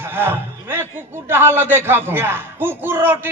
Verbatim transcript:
मैं कुकुर डहाला देखा था कुकुर रोटी